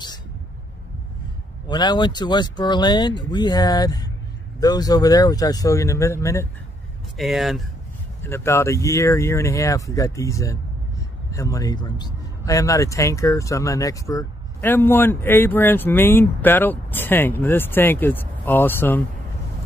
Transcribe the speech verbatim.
When I went to West Berlin, we had those over there, which I'll show you in a minute, minute. And in about a year, year and a half, we got these in. M one Abrams. I am not a tanker, so I'm not an expert. M one Abrams main battle tank. Now this tank is awesome.